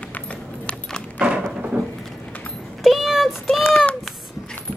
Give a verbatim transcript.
Dance, dance.